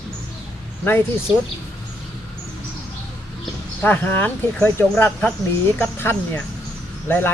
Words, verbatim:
ในที่สุดทหารที่เคยจงรักภักดีกับท่านเนี่ยหลายๆ